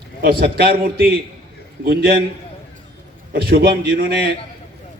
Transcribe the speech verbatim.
और सत्कार मूर्ति गुंजन और शुभम जिन्होंने